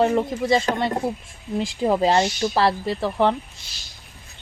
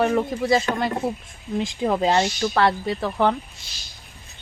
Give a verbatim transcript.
লক্ষ্মী পূজার সময় খুব মিষ্টি হবে আর একটু পাকবে তখন।